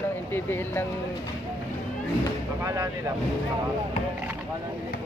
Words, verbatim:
ng M P B L ng akala nila akala nila